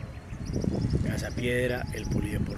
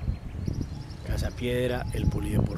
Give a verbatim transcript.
a esa piedra el polideportivo.